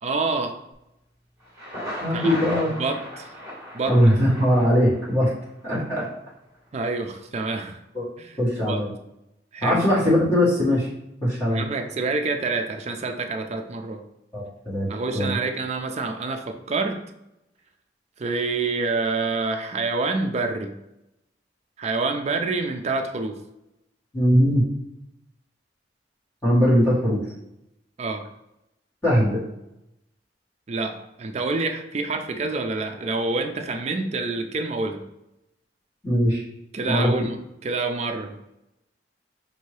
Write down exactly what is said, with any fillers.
اه. أكيد أه. بط. بط. الله ينور عليك، بط. ايوه تمام. خش عليا. بط. معرفش حلو. بحسبها كده بس ماشي، خش يا عم عليا. احسبها لي كده ثلاثة عشان سألتك على ثلاث مرات. اه ثلاثة اخش انا طيب. عليك. انا مثلا انا فكرت في آه، حيوان بري. حيوان بري من ثلاث حروف. مم. عن بالي من ثلاث حروف. اه. سهل. لا انت قول لي في حرف كذا ولا لا، لو انت خمنت الكلمة قولها. ماشي. كده اول عربي. م... كده أول مرة.